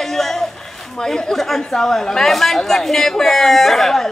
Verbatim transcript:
My man could never.